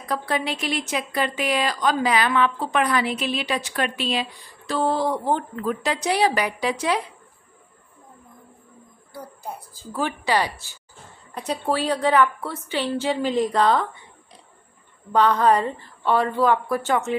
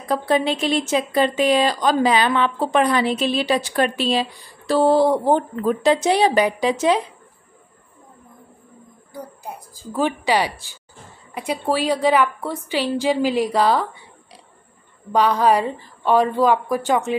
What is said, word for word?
Checkup करने के लिए चेक करते हैं और मैम आपको पढ़ाने के लिए टच करती हैं, तो वो गुड टच है या बैड टच है? Good touch. Good touch. अच्छा, कोई अगर आपको स्ट्रेंजर मिलेगा बाहर और वो आपको चॉकलेट